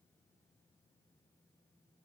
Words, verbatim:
(no speech)